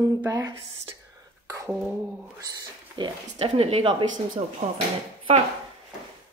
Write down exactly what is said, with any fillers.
Best course. Yeah, it's definitely got to be some sort of pub in it. Fuck.